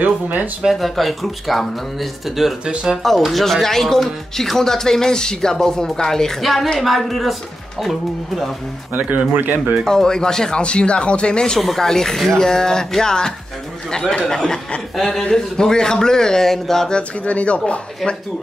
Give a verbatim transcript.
heel veel mensen bent, dan kan je groepskamer. Dan is het de deur ertussen. Oh, dus als ik daarin kom, uh... zie ik gewoon daar twee mensen zie ik daar boven elkaar liggen. Ja, nee, maar ik bedoel dat is... Hallo, goedenavond. Maar dan kunnen we moeilijk inbukken. Oh, ik wou zeggen, anders zien we daar gewoon twee mensen op elkaar liggen die, ja. Uh, ja. Ja, dan moet je blurren dan. En uh, dit is het. Moet weer gaan blurren inderdaad, dat schieten we niet op. Kom maar, ik geef de tour.